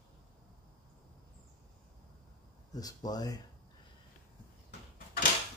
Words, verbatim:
display.